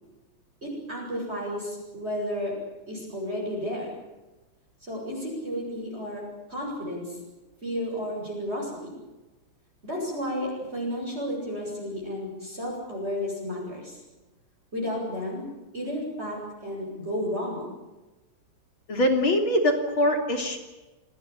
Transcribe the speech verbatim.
It amplifies whether it's already there. So, insecurity or confidence, fear or generosity. That's why financial literacy and self awareness matters. Without them, either path can go wrong. Then maybe the core issue